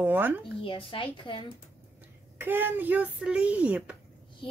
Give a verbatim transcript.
On? Yes, I can. Can you sleep?